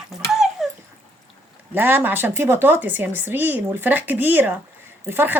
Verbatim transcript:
لا ما عشان في بطاطس يا نسرين والفراخ كبيرة. الفرخة